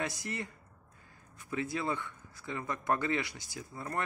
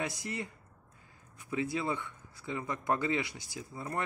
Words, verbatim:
оси в пределах, скажем так, погрешности. Это нормально.